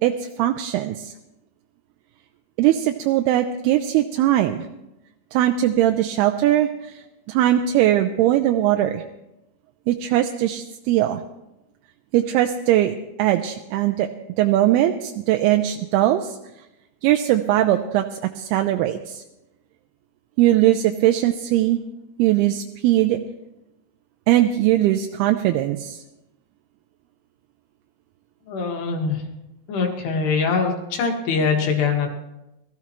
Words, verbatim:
its functions. It is a tool that gives you time time to build the shelter, time to boil the water. You trust the steel, you trust the edge, and the, the moment the edge dulls, your survival clock accelerates. You lose efficiency, you lose speed, and you lose confidence. Uh, okay, I'll check the edge again at